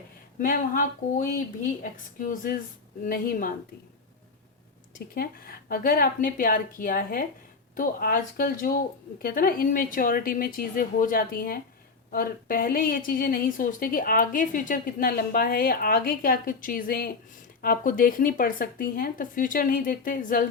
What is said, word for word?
मैं वहाँ कोई भी एक्सक्यूजेस नहीं मानती, ठीक है। अगर आपने प्यार किया है तो आजकल जो कहते हैं ना इनमेच्योरिटी में चीज़ें हो जाती हैं और पहले ये चीज़ें नहीं सोचते कि आगे फ्यूचर कितना लंबा है या आगे क्या कुछ चीज़ें आपको देखनी पड़ सकती हैं, तो फ्यूचर नहीं देखते, जल्द